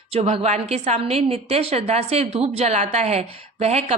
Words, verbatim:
जो भगवान के सामने नित्य श्रद्धा से धूप जलाता है वह